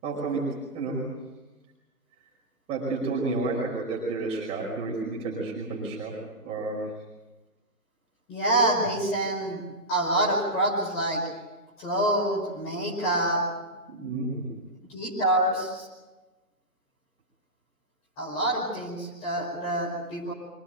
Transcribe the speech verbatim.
How come it, you know? But you told me a while ago that there is shop where we can you can shop. Or Yeah, they send a lot of products like clothes, makeup, mm, guitars, a lot of things that, that people